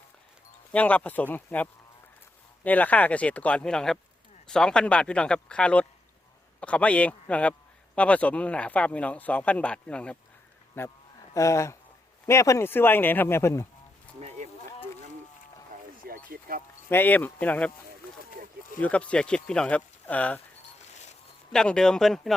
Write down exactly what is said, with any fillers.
ยังรับผสมนะครับในราคาเกษตรกรพี่น้องครับสองพันบาทพี่น้องครับค่ารถเขามาเองพี่น้องครับมาผสมหนาฟาร์มพี่น้องสองพันบาทพี่น้องครับนะครับเอ่อแม่เพิ่นซื้อไว้ยังไงครับแม่เพิ่นแม่เอ็มครับอยู่น้ำเสียคิดครับแม่เอ็มพี่น้องครับอยู่กับเสียคิดพี่น้องครับเอ่อดั้งเดิมเพิ่นพี่น้อง